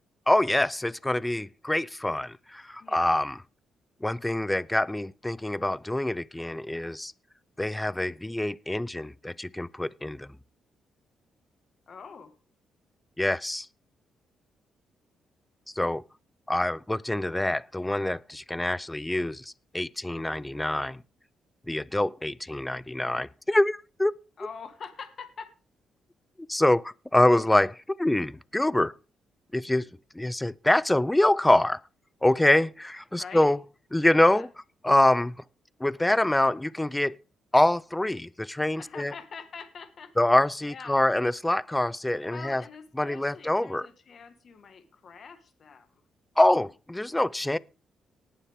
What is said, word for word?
Oh, yes, it's gonna be great fun. Yeah. Um, one thing that got me thinking about doing it again is they have a V eight engine that you can put in them. Oh. Yes. So I looked into that. The one that you can actually use is eighteen ninety-nine, the adult eighteen ninety-nine. Oh. So I was like, hmm, Goober, if you, you said that's a real car, okay? Right. So, you know, um, with that amount, you can get all three, the train set, the R C Yeah. car, and the slot car set, and Well, have and money especially left if there's over. a chance you might crash them. Oh, there's no chance.